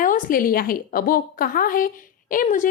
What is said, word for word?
ओसलेली आहे। अबो कहाँ है? ए मुझे